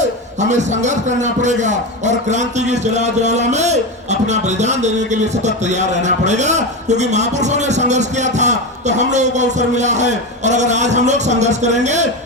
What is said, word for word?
हमें संघर्ष करना पड़ेगा और क्रांति की ज्वाला ज्वाला में अपना बलिदान देने के लिए सतत तैयार रहना पड़ेगा, क्योंकि महापुरुषों ने संघर्ष किया था तो हम लोगों को अवसर मिला है। और अगर आज हम लोग संघर्ष करेंगे